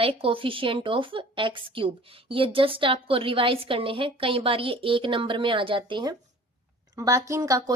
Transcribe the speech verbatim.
Coefficient of x cube. ये just आपको revise करने हैं, कई बार ये एक नंबर में आ जाते हैं, बाकी इनका